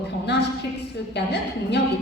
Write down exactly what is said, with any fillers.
변화시킬 수 있는 동력이